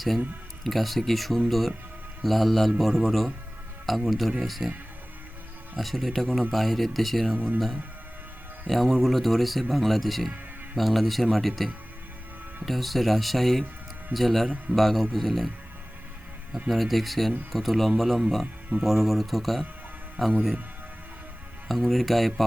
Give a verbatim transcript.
গাছে কি সুন্দর লাল লাল বড় বড় আঙুর ধরে আছে। আসলে এটা কোনো বাইরের দেশের আঙুর না, এই আঙুরগুলো ধরেছে বাংলাদেশে, বাংলাদেশের মাটিতে। এটা হচ্ছে রাজশাহী জেলার বাঘা উপজেলায়। আপনারা দেখছেন কত লম্বা লম্বা বড় বড় থোকা আঙুরের। আঙুরের গায়ে